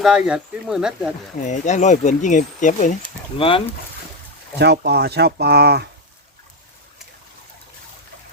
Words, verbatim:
ได้อย่าพี่มือนัดอย่าแหมจะลอยเปลือนจริงไงเจ็บเลยนี่มันชาวป่าชาวป่า